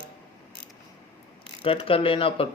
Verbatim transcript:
Cut कर लेना। पर